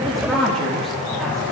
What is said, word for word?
Rogers